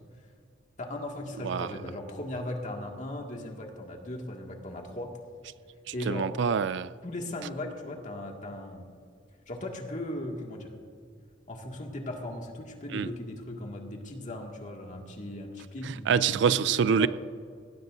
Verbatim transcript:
T'as un enfant qui sera chauffagé. Waouh. Genre, première vague, t'en as un, deuxième vague, t'en as deux, troisième vague, t'en as trois. Je je Et te mens genre, pas. euh, tous les cinq vagues, tu vois, t'as un, t'as un- Genre, toi, tu peux, euh, comment dire, en fonction de tes performances et tout, tu peux hmm. débloquer des trucs en mode des petites armes, tu vois, genre un petit, un petit pied qui Ah, peut, petite qui peut ressource solo. tu vois.